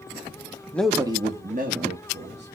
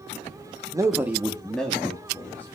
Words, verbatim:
Nobody would know, of course.